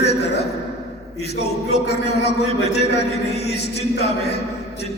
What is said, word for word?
तरफ इसका उपयोग करने वाला कोई बचेगा कि नहीं, इस चिंता में